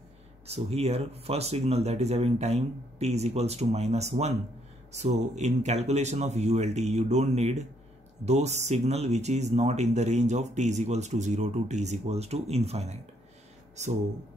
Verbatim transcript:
So here first signal that is having time t is equals to minus one. So in calculation of U L T, you don't need those signal which is not in the range of t is equals to zero to t is equals to infinite. So